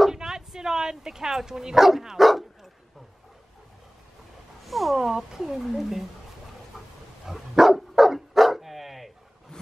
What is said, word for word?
Do not sit on the couch when you go in the house. Oh, Penny.